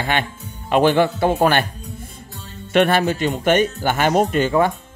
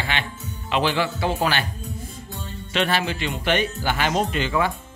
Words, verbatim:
hai. À quên, có có một con này trên hai mươi triệu một tí là hai mươi mốt triệu các bác.